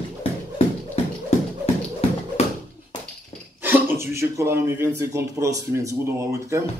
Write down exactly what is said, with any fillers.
Oczywiście kolano mniej więcej kąt prosty między udą a łydkiem.